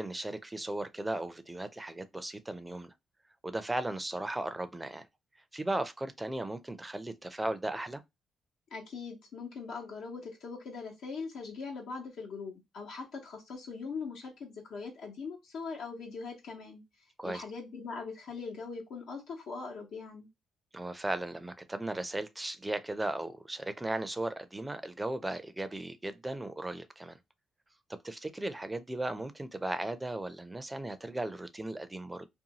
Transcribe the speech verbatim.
نشارك فيه صور كده أو فيديوهات لحاجات بسيطة من يومنا، وده فعلا الصراحة قربنا يعني. في بقى أفكار تانية ممكن تخلي التفاعل ده أحلى؟ أكيد ممكن بقى تجربوا تكتبوا كده رسايل تشجيع لبعض في الجروب أو حتى تخصصوا يوم لمشاركة ذكريات قديمة بصور أو فيديوهات كمان. كويس. الحاجات دي بقى بتخلي الجو يكون ألطف وأقرب يعني. هو فعلا لما كتبنا رسائل تشجيع كده أو شاركنا يعني صور قديمة الجو بقى إيجابي جدا وقريب كمان. طب تفتكري الحاجات دي بقى ممكن تبقى عادة ولا الناس يعني هترجع للروتين القديم برضه؟